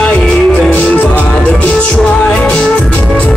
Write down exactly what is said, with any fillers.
I even bother to try.